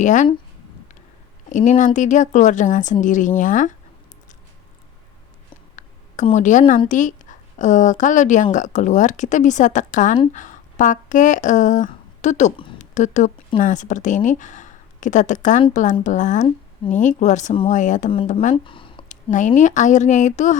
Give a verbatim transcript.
Kemudian ini nanti dia keluar dengan sendirinya. Kemudian nanti e, kalau dia nggak keluar, kita bisa tekan pakai e, tutup tutup nah seperti ini, kita tekan pelan-pelan, nih keluar semua ya teman-teman. Nah ini airnya itu